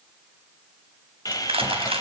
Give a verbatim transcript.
(no speech)